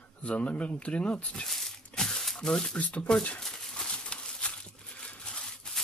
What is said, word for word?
за номером тринадцать. Давайте приступать.